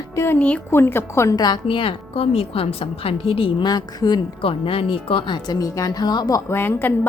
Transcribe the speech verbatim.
เดือนนี้คุณกับคนรักเนี่ยก็มีความสัมพันธ์ที่ดีมากขึ้นก่อนหน้านี้ก็อาจจะมีการทะเลาะเบาะแว้งกัน